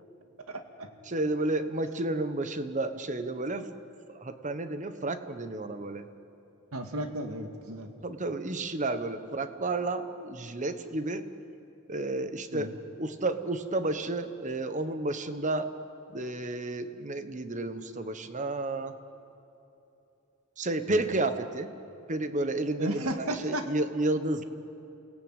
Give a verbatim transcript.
Şeyde böyle makinenin başında şeyde böyle hatta ne deniyor? Frak mı deniyor ona böyle? Ha, fraklar da evet güzel. Tabii tabii işçiler böyle fraklarla jilet gibi e, işte usta ustabaşı e, onun başında e, ne giydirelim ustabaşına? Şey peri kıyafeti. Peri böyle elinde de bir tane şey y- yıldız